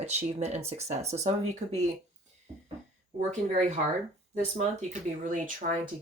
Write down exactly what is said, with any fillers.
achievement and success. So some of you could be working very hard this month. You could be really trying to